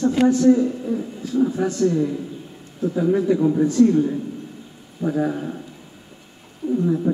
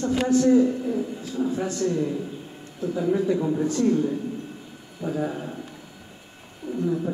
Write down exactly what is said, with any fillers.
Esta frase es una frase totalmente comprensible para una persona.